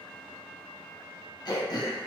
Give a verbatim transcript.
(no speech)